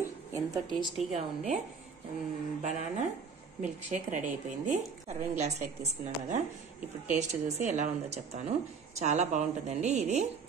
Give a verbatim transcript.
ఎంతో టేస్టీగా ఉండే బనానా మిల్క్ షేక్ రెడీ అయిపోయింది. సర్వింగ్ గ్లాస్ లెక్క తీసుకున్నాం కదా, ఇప్పుడు టేస్ట్ చూసి ఎలా ఉందో చెప్తాను. చాలా బాగుంటుందండి ఇది.